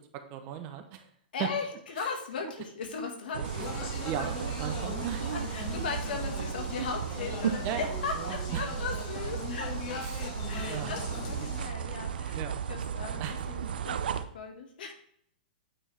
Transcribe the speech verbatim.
Faktor neun hat. Echt? Krass, wirklich? Ist da was dran? Ja, manchmal. Du meinst, wenn man sich auf die Haut tritt, oder? Ja, ja. Was süß. Ja. Das ist total, ja. Ja. Das ist, ähm, goldig.